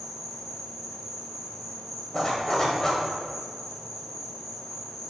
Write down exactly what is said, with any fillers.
(no speech)